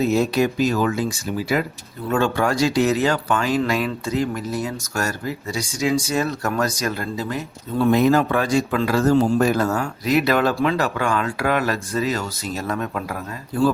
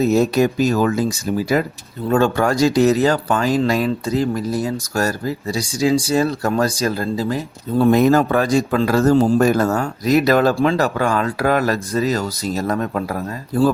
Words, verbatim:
AKP holdings limited. இவங்களோட project area point nine three million square feet. Residential commercial ரெண்டுமே. இவங்க மெயினாக project பண்ணுறது மும்பையில் தான். ரீடெவலப்மெண்ட் அப்புறம் அல்ட்ரா லக்ஸரி ஹவுசிங் எல்லாமே பண்ணுறாங்க. இவங்க